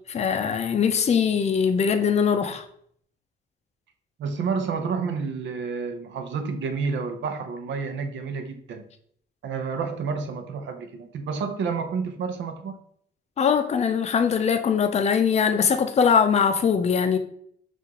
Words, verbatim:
فنفسي بجد ان انا اروح. بس مرسى مطروح من ال- المحافظات الجميلة، والبحر والمية هناك جميلة جدا. أنا رحت مرسى مطروح قبل كده. أنت اتبسطت لما كنت في مرسى مطروح؟ اه كان الحمد لله كنا طالعين يعني، بس انا كنت طالعه مع فوج يعني.